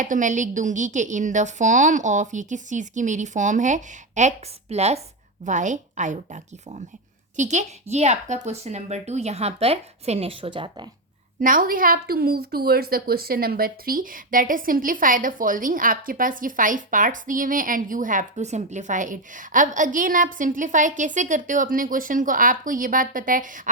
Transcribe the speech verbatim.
तो मैं लिख दूंगी कि इन द फॉर्म ऑफ, ये किस चीज़ की मेरी फॉर्म है, एक्स प्लस वाई आयोटा की फॉर्म है। ठीक है, ये आपका क्वेश्चन नंबर टू यहाँ पर फिनिश हो जाता है। Now we have to move towards the question number three, that is simplify the following. आपके पास ये फाइव पार्ट्स दिए हुए and you have to simplify it. अब अगेन आप सिंप्लीफाई कैसे करते हो अपने क्वेश्चन को, आपको ये बात पता है,